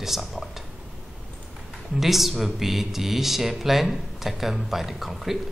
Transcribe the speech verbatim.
the support. This will be the shear plane taken by the concrete.